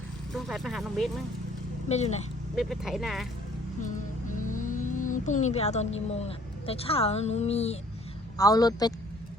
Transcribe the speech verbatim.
ต้องไปไปหาน้องเบสมั้งเบสอยู่ไหนเบสไปไถนาอืมพรุ่งนี้ไปเอาตอนกี่โมงอ่ะแต่เช้าหนูมีเอารถไป